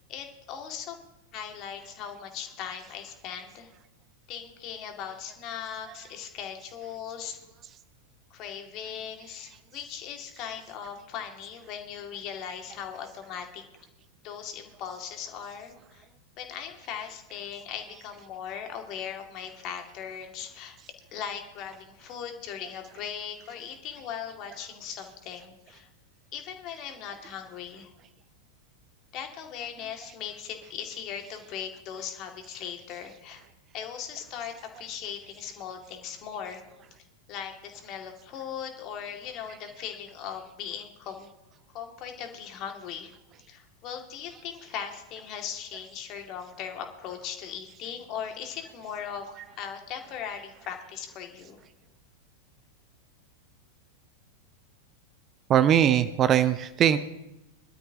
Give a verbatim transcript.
It also highlights how much time I spend thinking about snacks, schedules, cravings, which is kind of funny when you realize how automatic those impulses are. When I'm fasting, I become more aware of my patterns, like grabbing food during a break or eating while watching something, even when I'm not hungry. That awareness makes it easier to break those habits later. I also start appreciating small things more, like the smell of food or, you know, the feeling of being com- comfortably hungry. Well, do you think fasting has changed your long term approach to eating, or is it more of a temporary practice for you? For me, what I think